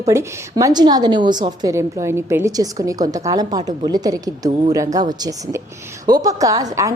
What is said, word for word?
పడి మంజునాథ్ అనే ఓ సాఫ్ట్వేర్ ఎంప్లాయీని పెళ్లి చేసుకుని కొంతకాలం పాటు బుల్లితెరకి దూరంగా వచ్చేసింది. ఓ పక్క